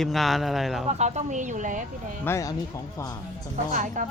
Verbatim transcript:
ทีมงานอะไรแล้วว่าเขาต้องมีอยู่แล้วพี่แดงไม่อันนี้ของฝากขายกับ